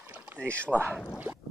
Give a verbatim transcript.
не йшла.